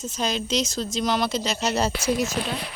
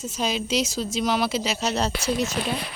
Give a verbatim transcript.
Side দিয়ে সূর্যি মামাকে দেখা যাচ্ছে কিছুটা।